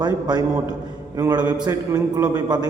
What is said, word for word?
by by mode இவங்களோட website லிங்க்குள்ளே போய் பார்த்தீங்கன்னா